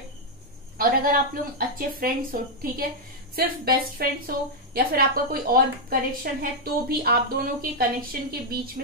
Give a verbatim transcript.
और अगर आप लोग अच्छे फ्रेंड्स हो, ठीक है, सिर्फ बेस्ट फ्रेंड्स हो या फिर आपका कोई और कनेक्शन है, तो भी आप दोनों के कनेक्शन के बीच में